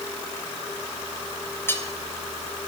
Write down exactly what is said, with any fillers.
(no speech)